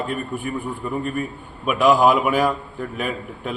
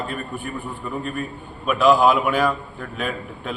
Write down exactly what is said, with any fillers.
ਕਿ ਵੀ ਖੁਸ਼ੀ ਮਹਿਸੂਸ ਕਰੂੰਗੀ ਵੀ ਵੱਡਾ ਹਾਲ ਬਣਿਆ ਤੇ